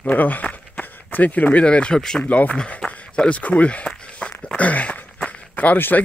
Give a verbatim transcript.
Naja, zehn Kilometer werde ich heute bestimmt laufen. Ist alles cool. Gerade Strecke.